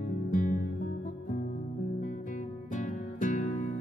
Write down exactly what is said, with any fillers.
(no speech)